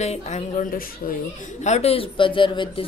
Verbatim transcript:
Today I am going to show you how to use buzzer with this